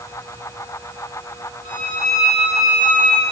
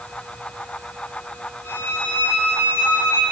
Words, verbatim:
(no speech)